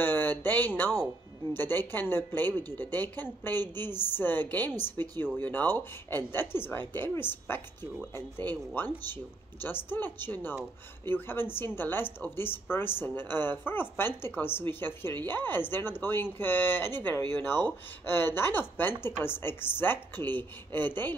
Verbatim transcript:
uh, they know that they can uh, play with you, that they can play these uh, games with you, you know, and that is why they respect you and they want you. Just to let you know, you haven't seen the last of this person. Uh, Four of Pentacles we have here. Yes, they're not going uh, anywhere, you know. Uh, Nine of Pentacles, exactly. Uh, they